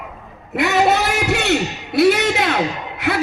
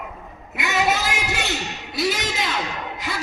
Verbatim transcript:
Now, Y A P, kneel down. Have